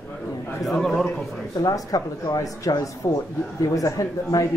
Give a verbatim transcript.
Yeah. A lot of confidence. The last couple of guys Joe's fought, there was a hint that maybe